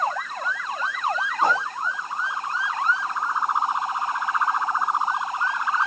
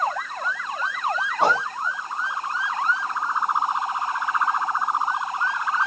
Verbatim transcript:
(no speech)